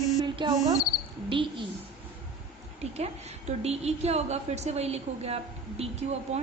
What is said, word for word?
Field क्या होगा, D E, ठीक है। तो डी ई क्या होगा, फिर से वही लिखोगे आप, डी क्यू अपॉन